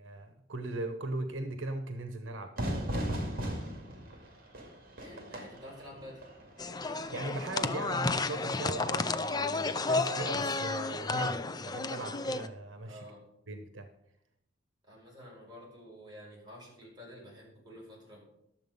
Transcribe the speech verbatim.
كل كل ويك اند كده ممكن ننزل نلعب. بتعرف تلعب بدل؟ يعني بحاول Yeah, I want to cook and um, we're gonna have two eggs. امشي البيت بتاعي. مثلا انا برضو يعني عاشق للبادل، بحب كل فتره